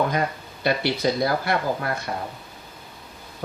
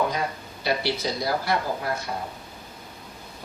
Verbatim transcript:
ฮะแต่ติดเสร็จแล้วภาพออกมาขาว